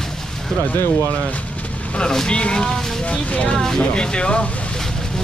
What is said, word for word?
这内底有啊咧。这两支。两支条啊。两支条啊。